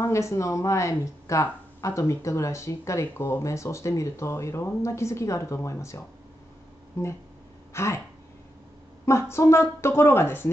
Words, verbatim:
満月の前みっか、あとみっかぐらいしっかりこう瞑想してみるといろんな気づきがあると思いますよ。ね。はい。まあそんなところがですね